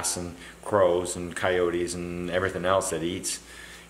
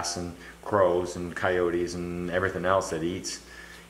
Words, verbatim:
and crows and coyotes and everything else that eats